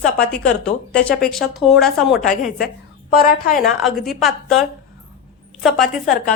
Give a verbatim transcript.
चपाती करतो त्याच्यापेक्षा थोडासा मोठा घ्यायचा आहे. पराठा आहे ना अगदी पातळ चपातीसारखा